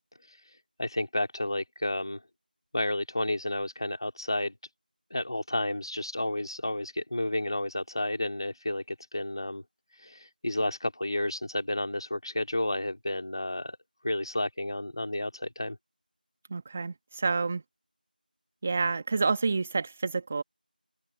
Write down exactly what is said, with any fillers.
I think back to like um, my early twenties, and I was kind of outside at all times, just always, always get moving and always outside. And I feel like it's been um, these last couple of years since I've been on this work schedule. I have been uh, really slacking on on the outside time. Okay. So, yeah, because also you said physical.